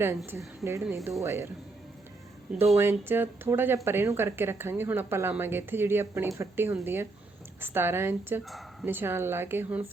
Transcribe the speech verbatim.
Inch ਡੇਢ ਨਹੀਂ ਦੋ ਆ ਯਾਰ ਦੋ ਇੰਚ ਥੋੜਾ ਜਿਹਾ ਪਰੇ ਨੂੰ ਕਰਕੇ ਰੱਖਾਂਗੇ। ਹੁਣ ਆਪਾਂ ਲਾਵਾਂਗੇ ਇੱਥੇ ਜਿਹੜੀ ਆਪਣੀ ਫੱਟੀ ਹੁੰਦੀ ਹੈ ਸਤਾਰਾਂ ਇੰਚ ਨਿਸ਼ਾਨ ਲਾ ਕੇ ਹੁਣ